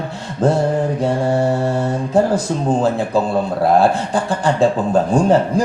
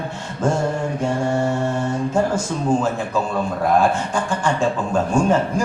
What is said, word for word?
berjalan. Kalau semuanya konglomerat, takkan ada pembangunan.